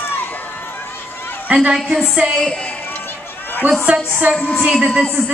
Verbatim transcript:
And I can say with such certainty that this is the